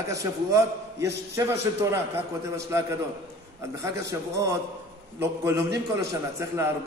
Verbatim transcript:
חג השבועות יש שבע של תורה, כך כותב השלה הקדוש. אז בחג השבועות לא לומדים כל השנה, צריך להרבות